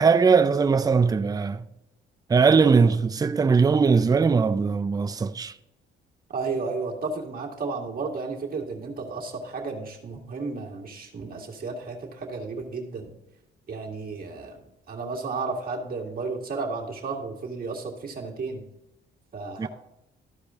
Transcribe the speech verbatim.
حاجة لازم مثلا تبقى أقل من ستة مليون بالنسبة لي ما ما بقسطش. ايوه ايوه اتفق معاك طبعا. وبرضه يعني فكره ان انت تقسط حاجه مش مهمه، مش من اساسيات حياتك، حاجه غريبه جدا. يعني آه، انا مثلا اعرف حد موبايله اتسرق بعد شهر وفضل يقسط فيه سنتين. فحاجه